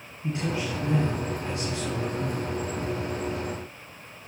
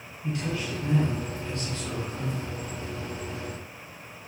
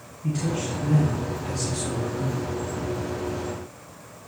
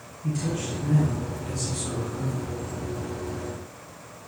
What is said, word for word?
He touched the men as he saw them.